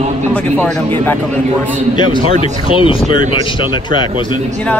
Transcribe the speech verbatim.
I'm looking forward to getting back over the course. Yeah, it was hard to close very much on that track, wasn't it? You know,